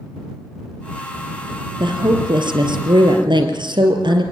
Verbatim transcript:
The hopelessness grew at length so unexpectedly